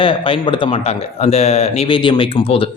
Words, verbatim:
பயன்படுத்த மாட்டாங்க அந்த நைவேத்தியம் வைக்கும் போது.